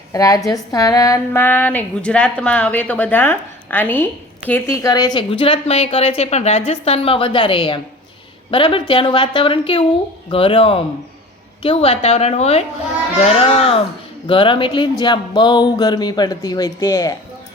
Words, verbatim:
રાજસ્થાનમાં ને ગુજરાતમાં હવે તો બધા આની ખેતી કરે છે. ગુજરાતમાં એ કરે છે પણ રાજસ્થાનમાં વધારે એમ. બરાબર. ત્યાંનું વાતાવરણ કેવું? ગરમ. કેવું વાતાવરણ હોય? ગરમ. ગરમ એટલે જ્યાં બહુ ગરમી પડતી હોય તે.